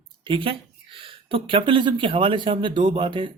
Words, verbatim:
ठीक है। तो कैपिटलिज्म के हवाले से हमने दो बातें